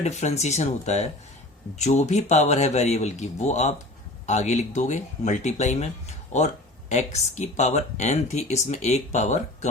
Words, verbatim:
differentiation होता है, जो भी पावर है वेरिएबल की वो आप आगे लिख दोगे मल्टीप्लाई में, और x की पावर n थी, इसमें एक पावर कम